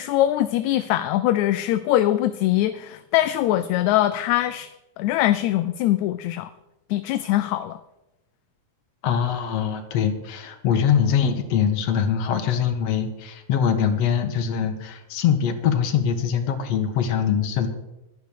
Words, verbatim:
说物极必反，或者是过犹不及，但是我觉得它是仍然是一种进步，至少比之前好了。啊，对，我觉得你这一点说的很好，就是因为如果两边就是性别不同性别之间都可以互相凝视